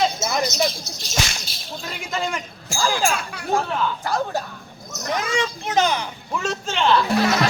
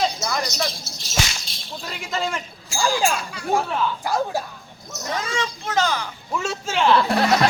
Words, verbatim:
யார் என்ன குதிரைக்கு தலைவன் சாவுடா சாவுடா நெருப்புடா புளுத்துடா